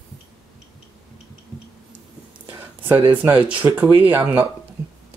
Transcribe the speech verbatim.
So there's no trickery. I'm not